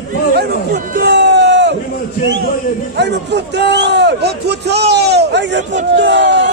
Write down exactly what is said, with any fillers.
Ayme puta! Ayme puta! Oh puta! Ayme puta!